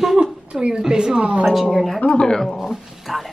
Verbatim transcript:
So he was basically oh. punching your neck? Oh. Yeah. Got it.